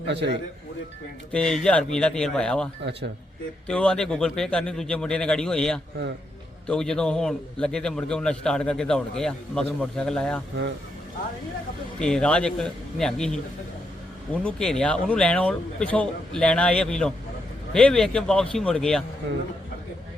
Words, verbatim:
ਅੱਛਾ ਜੀ। ਤੇ ਹਜ਼ਾਰ ਰੁਪਏ ਦਾ ਤੇਲ ਪਾਇਆ ਵਾ। ਅੱਛਾ। ਤੇ ਉਹ ਆਂਦੇ ਗੂਗਲ ਪੇ ਕਰਨੇ, ਦੂਜੇ ਮੁੰਡੇ ਨੇ ਗਾੜੀ ਹੋਏ ਆ। ਹਾਂ। ਤੇ ਉਹ ਜਦੋਂ ਹੁਣ ਲੱਗੇ ਤੇ ਮੁੜ ਕੇ ਉਹਨਾਂ ਸਟਾਰਟ ਕਰਕੇ ਦੌੜ ਗਏ ਆ, ਮਗਰ ਮੋਟਰਸਾਈਕਲ ਆਇਆ। ਹਾਂ। ਤੇ ਰਾਜ ਇੱਕ ਨਿਹੰਗੀ ਸੀ, ਉਹਨੂੰ ਘੇਰਿਆ, ਉਹਨੂੰ ਲੈਣ ਪਿੱਛੋਂ ਲੈਣਾ ਆਏ ਅਪੀਲੋਂ, ਫੇਰ ਵੇਖ ਕੇ ਵਾਪਸੀ ਮੁੜ ਗਿਆ।